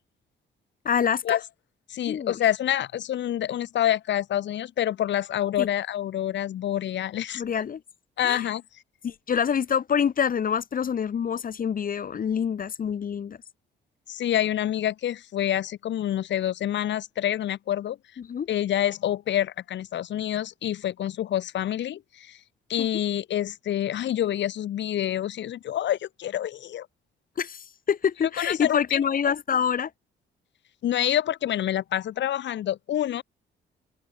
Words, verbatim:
¿A Alaska? Las sí, o Mm, sea, es una es un un estado de acá de Estados Unidos, pero por las sí, aurora auroras boreales. boreales. Ajá. Sí, yo las he visto por internet nomás, pero son hermosas y en video, lindas, muy lindas. Sí, hay una amiga que fue hace como, no sé, dos semanas, tres, no me acuerdo. Ujú, Ella es au pair acá en Estados Unidos y fue con su host family. ujú. Y este, ay, yo veía sus videos y eso, yo, ay, yo quiero ir, quiero ¿Y conocer un por qué no ha ido pingüino. hasta ahora? No he ido porque, bueno, me la paso trabajando, uno,